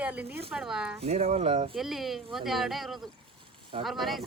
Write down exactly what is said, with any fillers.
ಅಲ್ಲಿ ನೀರು ಬೇಡವಾ? ನೀರವಲ್ಲ ಎಲ್ಲಿ? ಒಂದು ಎರಡೇ ಇರೋದು ಅವ್ರ ಮನೆ.